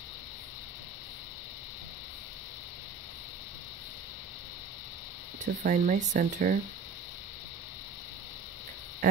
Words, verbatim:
to find my center.